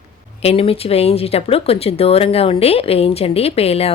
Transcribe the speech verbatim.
ఎండుమిర్చి వేయించేటప్పుడు కొంచెం దూరంగా ఉండి వేయించండి, పేలే